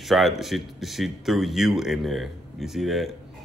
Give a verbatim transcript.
tried. She she threw you in there. You see that?